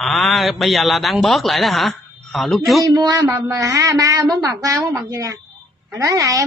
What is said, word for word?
À bây giờ là đang bớt lại đó hả? À, lúc nó trước đi mua mà, mà ha ba bốn bọc ra bốn bọc gì nè. Hồi đó là em